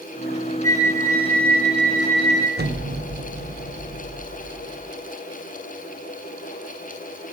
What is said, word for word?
(no speech)